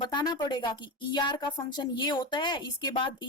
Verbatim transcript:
बताना पड़ेगा कि ई आर का फंक्शन ये होता है, इसके बाद